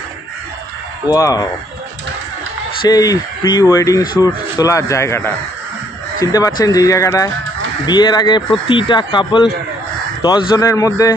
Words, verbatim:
Wow, সেই pre wedding shoot তোলার জায়গাটা চিনতে পারছেন? যেই জায়গাটায় বিয়ের আগে প্রতিটা কাপল দশ জনের মধ্যে